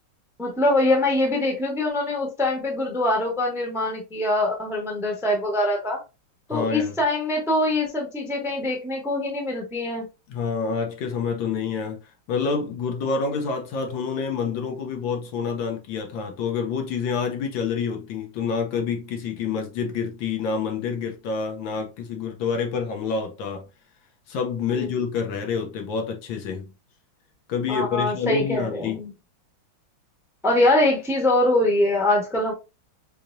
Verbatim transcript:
मतलब भैया मैं ये भी देख रही हूँ कि उन्होंने उस टाइम पे गुरुद्वारों का निर्माण किया, हरमंदिर साहिब वगैरह का। तो हाँ इस यार। टाइम में तो ये सब चीजें कहीं देखने को ही नहीं मिलती हैं। हाँ आज के समय तो नहीं है। मतलब गुरुद्वारों के साथ साथ उन्होंने मंदिरों को भी बहुत सोना दान किया था, तो अगर वो चीजें आज भी चल रही होती तो ना कभी किसी की मस्जिद गिरती, ना मंदिर गिरता, ना किसी गुरुद्वारे पर हमला होता। सब मिलजुल कर रह रहे होते बहुत अच्छे से। कभी ये हाँ परेशानी सही नहीं कह रहे आती। हैं। और यार एक चीज और हो रही है आजकल,